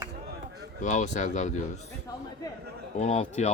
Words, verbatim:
Bravo Serdar diyoruz. on altıya